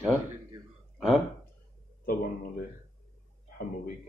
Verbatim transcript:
ها؟ ها؟ طبعا عليه حمو بيك